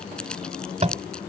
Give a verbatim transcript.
(no speech)